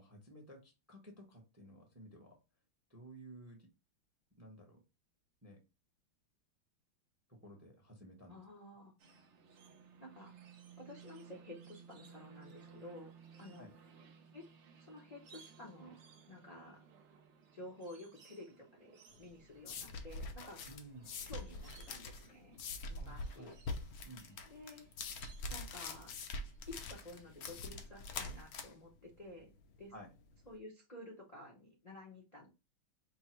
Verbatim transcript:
始めたきっかけとかっていうのはそういう意味ではどういうなんだろうねところで始めたんですか？ああ、なんか私の店ヘッドスパのサロンなんですけど、あの、はい、えそのヘッドスパのなんか情報をよくテレビとかで目にするようになって、なんか興味を持ってたんですね、昔。で、なんかいつかそんなで独立はしたいなって思ってて、で、はい、そういうスクールとかに習いに行った